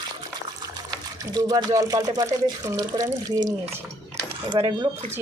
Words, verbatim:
দুবার জল পাল্টে পাল্টে বেশ সুন্দর করে আমি ধুয়ে নিয়েছি। এবার এগুলো কুচিয়ে